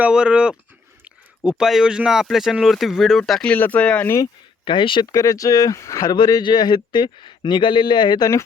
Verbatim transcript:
त्यावर उपाययोजना आपल्या चॅनलवरती व्हिडिओ टाकलेलाच आहे आणि काही शेतकऱ्याचे हरभरे जे आहेत ते निघालेले आहेत आणि